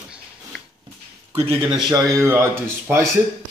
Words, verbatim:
Quickly going to show you how to spice it.